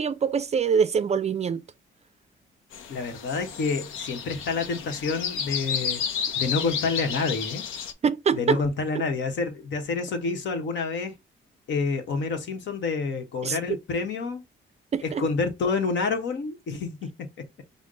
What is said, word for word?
un poco ese desenvolvimiento. La verdad es que siempre está la tentación de, de no contarle a nadie, ¿eh? De no contarle a nadie, de hacer, de hacer eso que hizo alguna vez eh, Homero Simpson, de cobrar el premio, esconder todo en un árbol y,